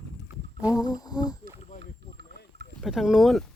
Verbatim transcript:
โอ้ไปทางโน้น